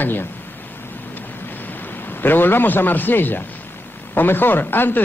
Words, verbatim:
Pero volvamos a Marsella. O mejor, antes